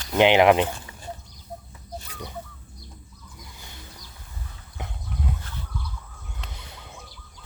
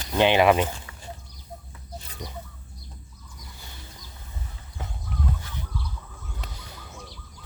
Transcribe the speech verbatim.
ไงแล้วครับนี่